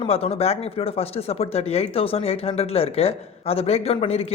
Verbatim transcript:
பார்த்தோன்னா பேங்க் நிஃப்டியோட first support thirty eight thousand eight ஹண்ட்ரட்ல இருக்கு. அதை பிரேக் டவுன் பண்ணிருக்கு